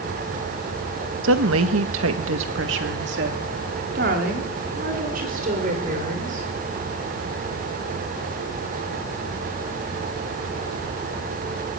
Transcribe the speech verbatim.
Suddenly he tightened his pressure and said, "Darling, why don't you still wear earrings?"